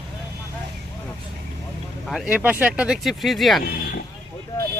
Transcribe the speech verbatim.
আর এই পাশে একটা দেখছি ফ্রিজিয়ান।